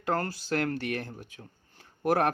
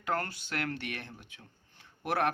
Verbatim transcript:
terms same दिए हैं बच्चों, और आप